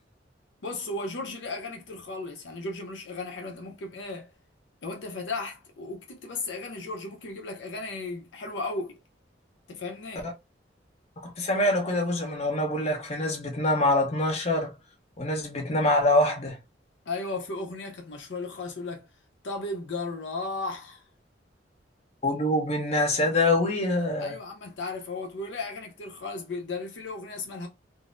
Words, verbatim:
بص، هو جورج ليه اغاني كتير خالص، يعني جورج ملوش اغاني حلوه. انت ممكن ايه، لو انت فتحت وكتبت بس اغاني جورج ممكن يجيب لك اغاني حلوه قوي. انت فاهمني؟ كنت سامع له كده جزء من أغنية بيقول لك في ناس بتنام على اتناشر وناس بتنام على واحدة. ايوه، في اغنيه كانت مشهوره له خالص يقول لك طبيب جراح. قلوب الناس داوية. ايوه يا عم، انت عارف اهوت، وليه اغاني كتير خالص. بي- ده في له اغنيه اسمها